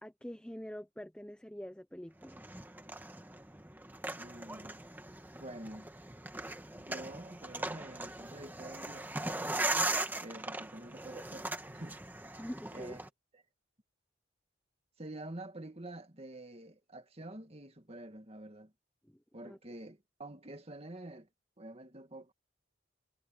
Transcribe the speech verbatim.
¿A qué género pertenecería esa película? Bueno. Sería una película de acción y superhéroes, la verdad. Porque, aunque suene obviamente un poco